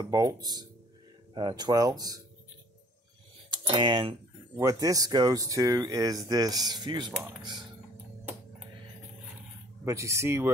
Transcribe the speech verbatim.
bolts, uh, twelves. And what this goes to is this fuse box. But you see where